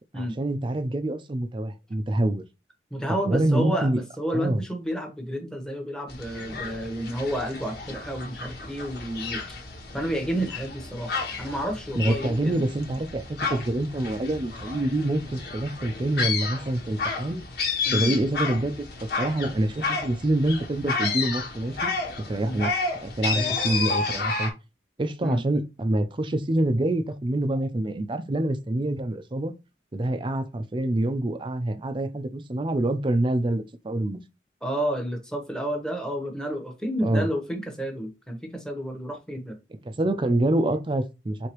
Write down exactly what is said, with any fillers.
مم. عشان انت عارف جابي اصلا متوه... متهور. متهور، فحوار بس ان هو ممكن بس يبقى هو الواد ده اه. شوف بيلعب بجرينتا ازاي، وبيلعب ب- ب- بان هو قلبه على الفرقه ومش عارف ايه و... فانا بيعجبني الحاجات دي الصراحه، انا ما اعرفش ما هي والله بتعجبني، يمكن. بس انت عارف حته الجرينتا لما راجع من الخليج دي ممكن تدخل تاني، ولا مثلا في امتحان مم. تلاقيه اصابه الجد. فالصراحه لا، انا شايف مثلا نسيب البنك تفضل تديله ماتش ماشي، وتريحه ماتش تلعب ستين دقيقه او تريحه قشطه، مم. عشان اما تخش السيزون الجاي تاخد منه بقى مية في المية. انت عارف اللي انا مستنيه يرجع من الاصابه، وده هيقعد حرفيا ديونج، وقعد هيقعد اي حد في نص الملعب، الواد برنال ده اللي اتصاب في اول الموسم. اه اللي اتصاب في الاول ده، اه بنالو فين، اه، بنالو فين، كاسادو كان في كاسادو برضه، راح فين ده؟ كاسادو كان جاله قطع، مش عارف